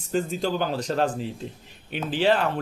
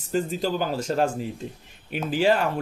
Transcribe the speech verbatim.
Space দিতে হবে বাংলাদেশের রাজনীতিতে। ইন্ডিয়া